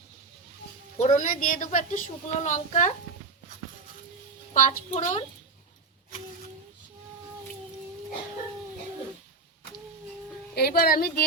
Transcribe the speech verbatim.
ফোড়নে দিয়ে দেবো একটু শুকনো লঙ্কা, পাঁচ ফোড়ন, এইবার আমি দিয়ে